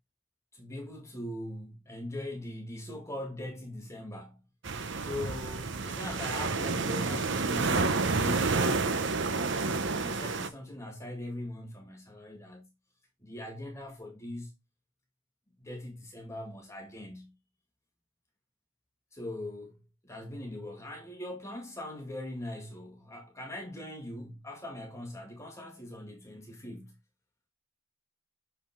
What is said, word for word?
to be able to enjoy the, the so-called dirty December. So it's not that I have something aside every month from my salary that the agenda for this dirty December must agenda. So it has been in the works. And y- your plans sound very nice. So uh, can I join you after my concert? The concert is on the twenty-fifth.